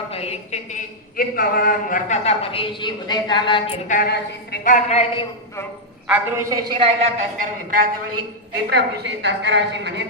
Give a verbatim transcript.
इच्छिते इत्पवनं वर्ततापदेशी उदय झाला दीर्घाराशी श्रीपाद राहिले उत्तम आदृश्य शिरायला तस्कर विप्राजवळी विप्रभूषे तस्कराशी म्हणे